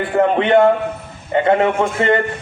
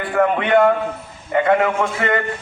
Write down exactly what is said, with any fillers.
ইসলাম ভুইয়া এখানে উপস্থিত